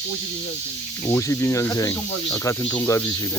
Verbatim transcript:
오십이 년생. 오십이 년생. 같은 동갑이. 아, 같은 동갑이시고.